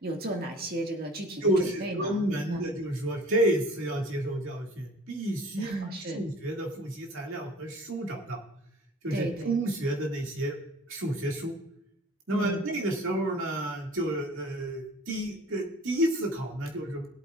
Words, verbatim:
有做哪些这个具体的准就是备吗？专门的，嗯。就是说这次要接受教训，必须把数是。学的复习材料和书找到，就是对对。中学的那些数学书。那么嗯。那个时候儿呢，就呃，第一个第一次考呢，就是